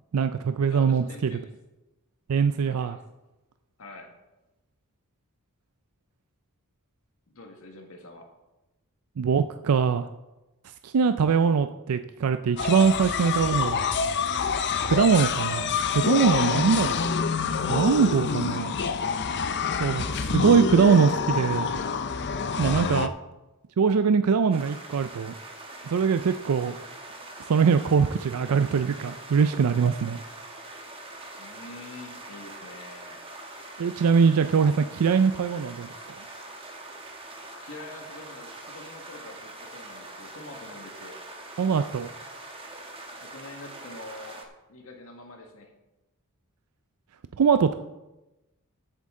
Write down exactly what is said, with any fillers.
なんか特別なものをつけると。円錐派。はい。どうです、順平さんは。僕か。好きな食べ物って聞かれて一番最初に食べるのは果物かな。果物なんだろう。マンゴーかな。そう、すごい果物好きで、まあなんか朝食に果物がいっこあると、それだけで結構その日の幸福値が上がるというか嬉しくなりますね。えちなみにじゃあ恭平さん、嫌いな食べ物はどうですか？嫌いな食べ物は子供の頃からずっとトマトなんですよ。トマト。大人になっても苦手なままですね。トマト